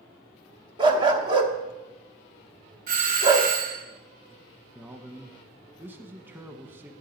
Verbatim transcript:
Calvin, this is a terrible sickness.